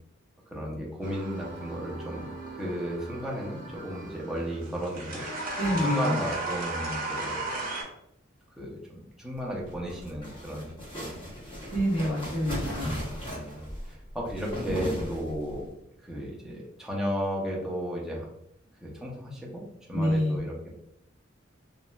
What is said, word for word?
그런 게 고민 같은 거를 좀 그 순간에는 조금 이제 멀리 덜어내는 순간과 그 좀 충만하게 보내시는 그런. 네네, 맞습니다. 혹시 이렇게 또 그 이제 저녁에도 이제 그 청소하시고 주말에도 네. 이렇게